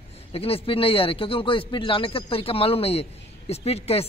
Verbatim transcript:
लेकिन स्पीड नहीं आ रही, क्योंकि उनको स्पीड लाने का तरीका मालूम नहीं है, स्पीड कैसे